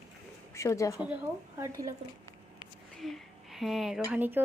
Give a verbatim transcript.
সোজা হও, সোজা হও, আর ঢিলা করো। হ্যাঁ, রোহানিকেও